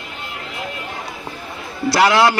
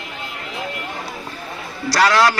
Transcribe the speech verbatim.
যারা